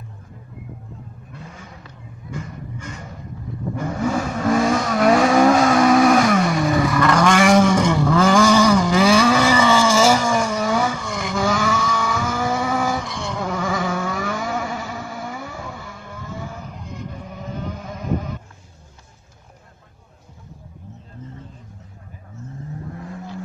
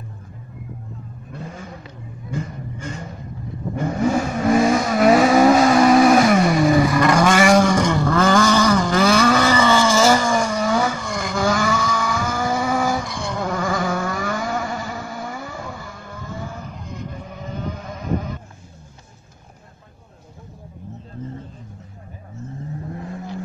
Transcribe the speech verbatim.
(no speech)